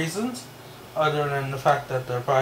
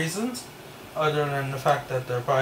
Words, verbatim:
reasons other than the fact that they're private.